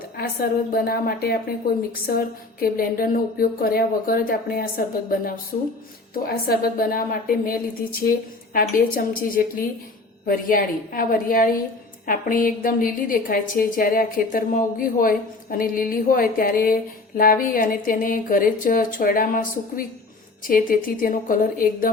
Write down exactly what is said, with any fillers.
આ શરબત બનાવવા માટે આપણે કોઈ મિક્સર કે બ્લેન્ડરનો ઉપયોગ કર્યા વગર જ આપણે આ શરબત બનાવશું। તો આ શરબત બનાવવા માટે મેં લીધી છે આ બે ચમચી જેટલી વરિયાળી। આ વરિયાળી આપણે એકદમ લીલી દેખાય છે, જ્યારે આ ખેતરમાં ઉગી હોય અને લીલી હોય ત્યારે લાવી અને તેને ઘરે જ છોયડામાં સૂકવી છે, તેથી તેનો કલર એકદમ